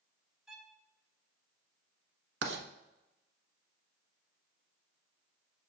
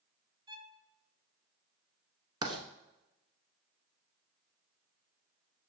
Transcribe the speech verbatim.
(no speech)